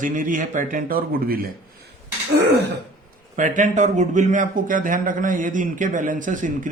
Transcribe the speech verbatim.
Machinery है, patent और goodwill है। पेटेंट और गुडविल में आपको क्या ध्यान रखना है, यदि इनके बैलेंसेस इंक्रीज